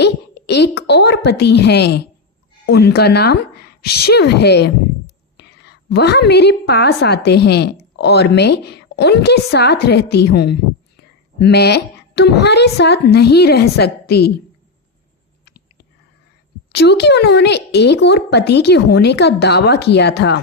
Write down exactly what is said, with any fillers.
एक और पति हैं, उनका नाम शिव है। वह मेरे पास आते हैं और मैं उनके साथ रहती हूँ। मैं तुम्हारे साथ नहीं रह सकती। चूंकि उन्होंने एक और पति के होने का दावा किया था,